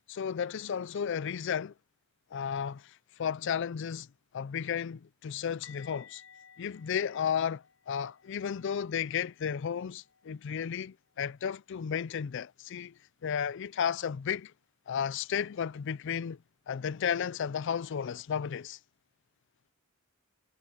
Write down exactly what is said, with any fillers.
So that is also a reason uh, for challenges uh, behind to search the homes. If they are, uh, even though they get their homes, it really uh, tough to maintain that. See, uh, it has a big uh, statement between uh, the tenants and the house owners nowadays.